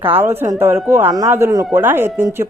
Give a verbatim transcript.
కావలసినంత వరకు అన్నాదులను కూడా ఎత్తించి